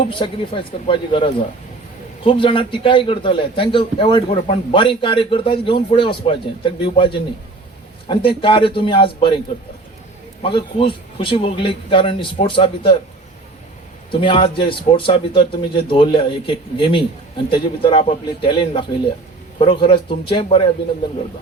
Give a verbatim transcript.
खूप सॅक्रिफायस करपाची गरज आहा. खूप जाणां टिकाय करतले, तांकां एवॉयड करप, पण बरें कार्य करतात घेवन फुडें वचपाचें, ताका भिवपाचें न्ही. आनी तें कार्य तुमी आज बरें करतात. म्हाका खूब खुशी भोगली, कारण स्पोर्ट्सा भितर तुम्ही आज जे स्पोर्ट्सा भितर तुम्ही जे दवरल्या एक एक गेमी आनी तेजे भितर आपआपले टॅलेंट दाखयल्या, खरोखरच तुमचें बरें अभिनंदन करता.